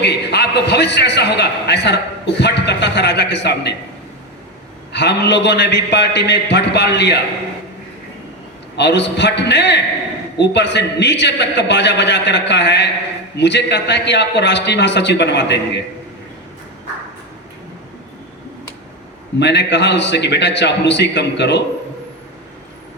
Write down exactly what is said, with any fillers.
आपको भविष्य ऐसा होगा, ऐसा फट करता था राजा के सामने। हम लोगों ने भी पार्टी में एक फट पाल लिया और उस फट ने ऊपर से नीचे तक का बाजा बजा कर रखा है। मुझे कहता है कि आपको राष्ट्रीय महासचिव बनवा देंगे। मैंने कहा उससे कि बेटा चापलूसी कम करो,